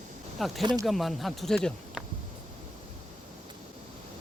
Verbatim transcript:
딱 되는 것만 한 두세 점.